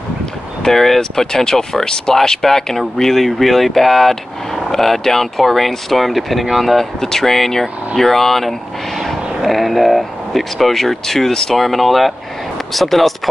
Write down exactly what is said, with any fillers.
there is potential for a splashback in a really, really bad uh, downpour rainstorm, depending on the, the terrain you're, you're on and, and uh, the exposure to the storm and all that. Something else to point